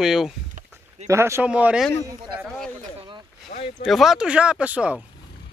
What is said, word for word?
Eu. Eu já sou moreno. Eu volto já, pessoal.